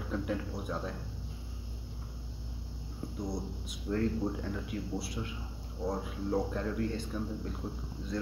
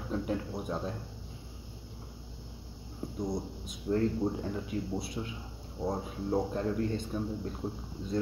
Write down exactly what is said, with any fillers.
content बहुत ज़्यादा है, तो it's very good energy booster और लो कैलोरी है इसके अंदर, बिल्कुल